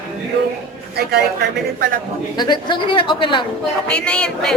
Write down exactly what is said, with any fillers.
Ay, kahit per minute pala po. Nag- okay lang. Okay na yun,